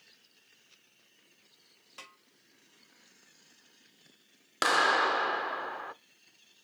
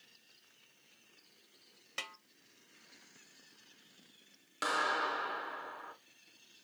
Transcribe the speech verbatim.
(no speech)